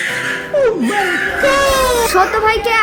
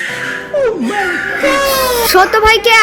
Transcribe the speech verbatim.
ছোট ভাইকে